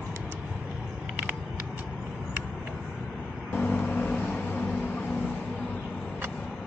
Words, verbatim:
(no speech)